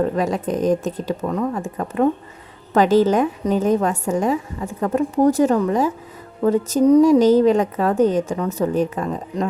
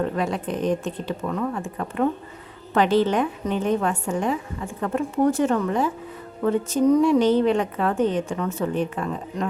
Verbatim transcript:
விளக்கு ஏற்றிக்கிட்டு போனோம். அதுக்கப்புறம் படியில், நிலைவாசலில், அதுக்கப்புறம் பூஜை ரூமில் ஒரு சின்ன நெய் விளக்காவது ஏற்றணும்னு சொல்லியிருக்காங்க.